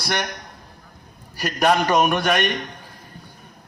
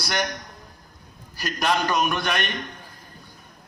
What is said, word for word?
সিদ্ধান্ত অনুযায়ী